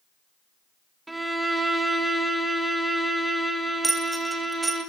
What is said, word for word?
(no speech)